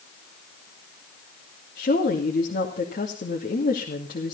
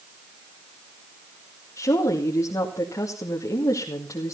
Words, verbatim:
Surely it is not the custom of Englishmen to